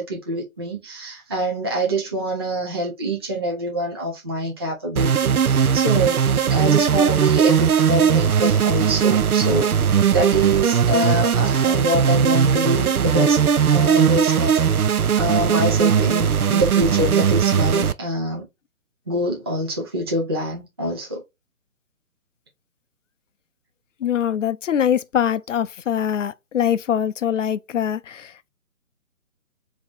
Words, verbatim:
people with me, and I just want to help each and every one of my capability. So I just want to be able to help them also. So that is uh, what I want to do, the best uh, version of uh, myself in the future. That is my uh, goal also, future plan also. Wow, that's a nice part of uh, life also. Like uh,